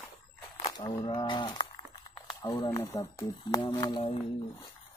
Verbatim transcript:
aura aura negatifnya mulai